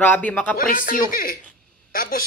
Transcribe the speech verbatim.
Grabe, makapresyo. Okay. Tapos